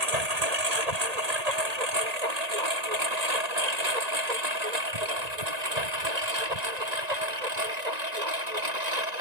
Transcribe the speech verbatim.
(no speech)